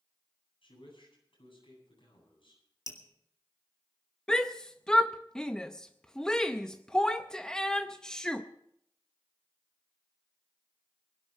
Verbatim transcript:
She wished to escape the gallows. Mister Penis, please point and shoot.